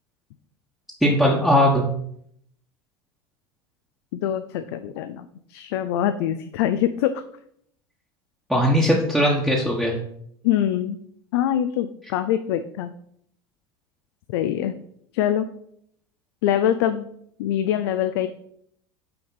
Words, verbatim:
Simple आग। दो अक्षर का भी रहना। अच्छा, बहुत इजी था ये तो। पानी से तुरंत गैस हो गया। हम्म। हाँ, ये तो काफी क्विक था। सही है। चलो, लेवल तब मीडियम लेवल का ही।